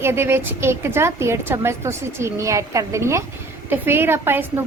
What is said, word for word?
ਇਹਦੇ ਵਿੱਚ ਇੱਕ ਜਾਂ ਡੇਢ ਚਮਚ ਤੁਸੀਂ ਚੀਨੀ ਐਡ ਕਰ ਦੇਣੀ ਹੈ ਤੇ ਫਿਰ ਆਪਾਂ ਇਸ ਨੂੰ